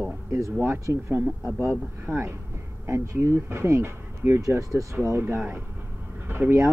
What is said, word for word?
is watching from above high, and you think you're just a swell guy. The reality